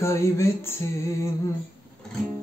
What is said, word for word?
kaybettin.